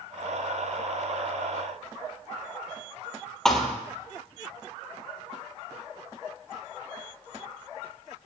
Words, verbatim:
(no speech)